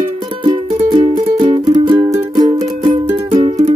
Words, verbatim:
(no speech)